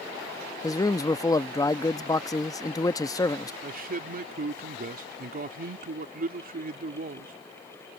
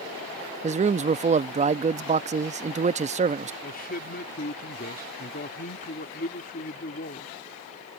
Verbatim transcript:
His rooms were full of dry goods boxes, into which his servant was... I shed my coat and dust, and got home to what little food there was.